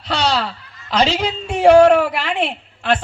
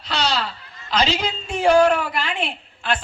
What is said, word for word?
హా అడిగింది ఎవరో గాని